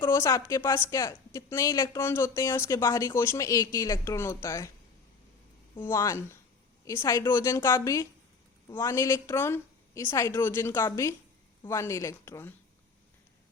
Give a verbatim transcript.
Cross आपके पास क्या कितने इलेक्ट्रॉन्स होते हैं, उसके बाहरी कोश में एक ही इलेक्ट्रॉन होता है, वन। इस हाइड्रोजन का भी वन इलेक्ट्रॉन, इस हाइड्रोजन का भी वन इलेक्ट्रॉन।